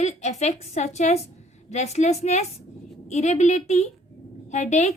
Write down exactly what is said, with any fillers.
effects such as restlessness, irritability, headache,